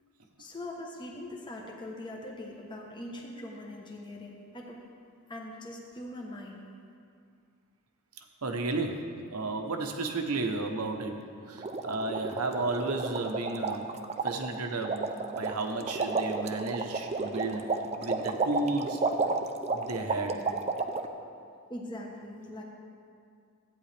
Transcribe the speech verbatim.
So I was reading this article the other day about ancient Roman engineering and, and it just blew my mind. Oh, really? Uh, what specifically about it? I have always uh, been uh, fascinated uh, by how much they managed to build with the tools they had. Exactly. Like